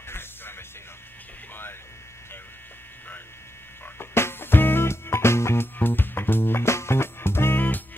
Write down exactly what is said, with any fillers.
One, two, right.